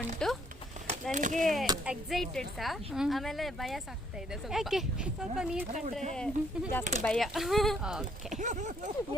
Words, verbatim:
ಉಂಟು. ನನಗೆ ಎಕ್ಸೈಟೆಡ್ ಸಹ, ಆಮೇಲೆ ಭಯ ಸಾಕ್ತಾ ಇದೆ ಸ್ವಲ್ಪ. ಸ್ವಲ್ಪ ನೀರು ಕಂಡ್ರೆ ಜಾಸ್ತಿ ಭಯ. ಓಕೆ.